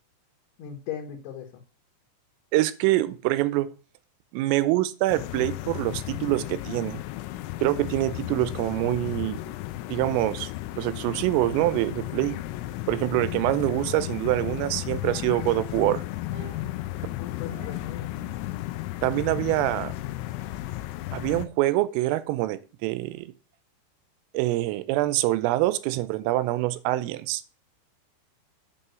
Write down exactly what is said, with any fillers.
Nintendo y todo eso. Es que, por ejemplo, me gusta el Play por los títulos que tiene. Creo que tiene títulos como muy, digamos, pues exclusivos, ¿no? De, de Play. Por ejemplo, el que más me gusta, sin duda alguna, siempre ha sido God of War. También había, había un juego que era como de, de eh, eran soldados que se enfrentaban a unos aliens.